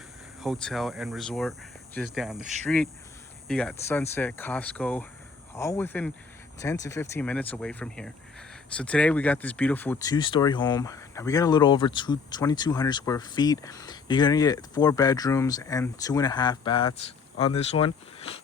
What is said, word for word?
Hotel and Resort just down the street. You got Sunset, Costco, all within ten to fifteen minutes away from here. So today we got this beautiful two-story home. Now we got a little over twenty-two hundred square feet. You're gonna get four bedrooms and two and a half baths on this one.